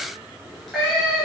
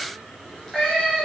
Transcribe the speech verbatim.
(no speech)